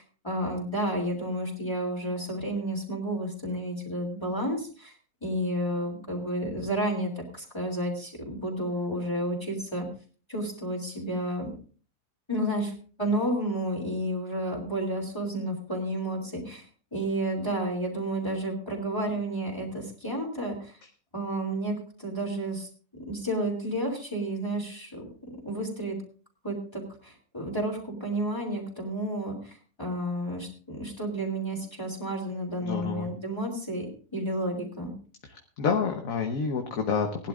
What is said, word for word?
А, да, я думаю, что я уже со временем смогу восстановить вот этот баланс и, э, как бы заранее, так сказать, буду уже учиться чувствовать себя, ну, знаешь, по-новому и уже более осознанно в плане эмоций. И да, я думаю, даже проговаривание это с кем-то, а, мне как-то даже с сделает легче и, знаешь, выстроит какую-то так э, дорожку понимания к тому, а, ш что для меня сейчас важно на данный Здорово. момент: эмоции или логика. Да, а, и вот когда, допустим